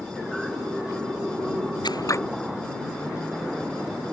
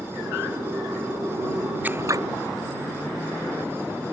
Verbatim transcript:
(no speech)